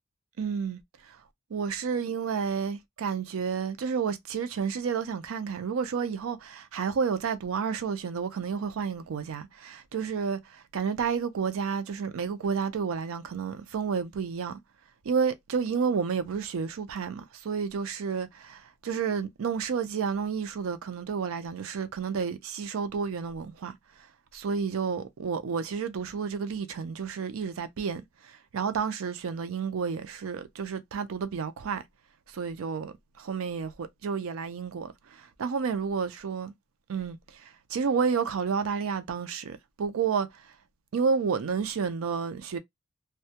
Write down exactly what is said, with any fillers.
嗯，我是因为感觉就是我其实全世界都想看看。如果说以后还会有再读二硕的选择，我可能又会换一个国家。就是感觉待一个国家，就是每个国家对我来讲可能氛围不一样。因为就因为我们也不是学术派嘛，所以就是就是弄设计啊、弄艺术的，可能对我来讲就是可能得吸收多元的文化。所以就我我其实读书的这个历程就是一直在变。然后当时选的英国也是，就是他读的比较快，所以就后面也会就也来英国了。但后面如果说，嗯，其实我也有考虑澳大利亚当时，不过因为我能选的学